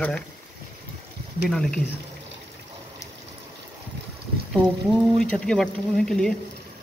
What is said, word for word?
खड़ा है बिना लीकेज। तो पूरी छत के वाटर प्रूफिंग के लिए